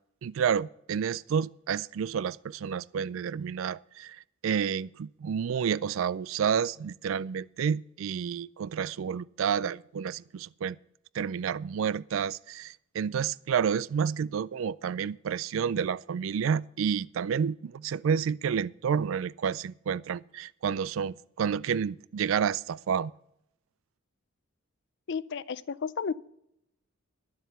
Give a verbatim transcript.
Y claro, en estos, a- incluso las personas pueden determinar eh, inclu- muy, o sea, abusadas literalmente y contra su voluntad, algunas incluso pueden terminar muertas. Entonces, claro, es más que todo como también presión de la familia y también se puede decir que el entorno en el cual se encuentran cuando son, cuando quieren llegar a esta fama. Sí, pero es que justamente